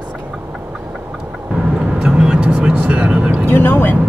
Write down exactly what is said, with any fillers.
Tell me when to switch to that other video. You know when.